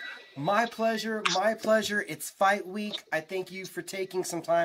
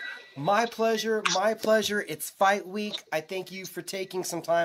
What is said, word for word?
My pleasure, my pleasure. It's fight week. I thank you for taking some time